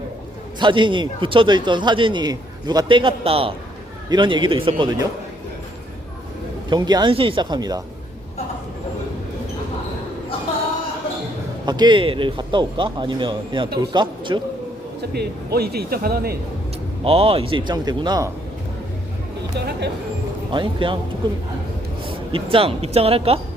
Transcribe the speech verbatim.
사진이 붙여져 있던 사진이 누가 떼갔다 이런 얘기도 있었거든요. 경기 한 시에 시작합니다. 밖에를 갔다 올까? 아니면 그냥 돌까? 쭉? 어차피 어 이제 입장 가능하네. 아 이제 입장 되구나. 입장을 할까요? 아니 그냥 조금 입장 입장을 할까?